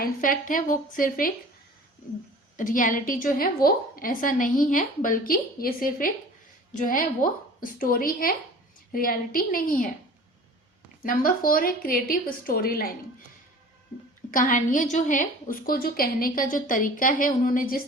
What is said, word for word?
Fact है वो सिर्फ एक रियलिटी जो है वो ऐसा नहीं है, बल्कि ये सिर्फ एक जो है वो स्टोरी है, रियलिटी नहीं है। नंबर फोर है क्रिएटिव स्टोरी लाइनिंग। कहानियां जो है उसको जो कहने का जो तरीका है, उन्होंने जिस